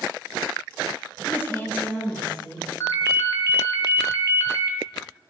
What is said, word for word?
He was handsome and sweet.